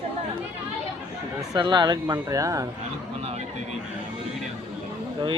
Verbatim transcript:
Dress எல்லாம் அழுக்கு பண்ணுறியா?